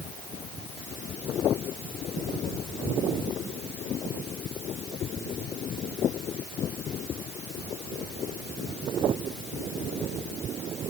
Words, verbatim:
(no speech)